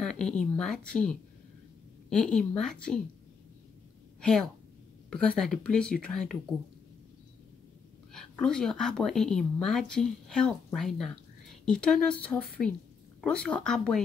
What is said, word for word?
And imagine, and imagine hell, because that's the place you're trying to go. Close your eyeball and imagine hell right now. Eternal suffering. Close your eyeball.